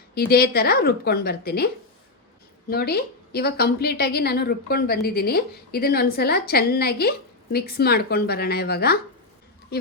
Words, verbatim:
ಇದೇ ಥರ ರುಬ್ಕೊಂಡು ಬರ್ತೀನಿ. ನೋಡಿ ಇವಾಗ ಕಂಪ್ಲೀಟಾಗಿ ನಾನು ರುಬ್ಕೊಂಡು ಬಂದಿದ್ದೀನಿ. ಇದನ್ನು ಒಂದು ಸಲ ಚೆನ್ನಾಗಿ ಮಿಕ್ಸ್ ಮಾಡ್ಕೊಂಡು ಬರೋಣ. ಇವಾಗ